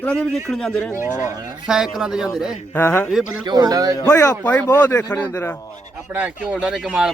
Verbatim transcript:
ਸਾਈਕਲਾਂ ਦੇ ਵੀ ਦੇਖਣ ਜਾਂਦੇ ਰਹੇ ਸਾਈਕਲਾਂ ਤੇ ਜਾਂਦੇ ਰਹੇ ਹਾਂ ਹਾਂ ਇਹ ਬੰਦੇ ਓਏ ਆਪਾਂ ਹੀ ਬਹੁਤ ਦੇਖਣ ਜਾਂਦੇ ਰਹੇ ਆਪਣਾ ਝੋਲਦਾ ਤੇ ਕਮਾਲ